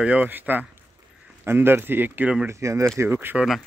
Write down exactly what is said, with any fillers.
વ્યવસ્થા અંદરથી એક કિલોમીટરથી અંદરથી વૃક્ષોના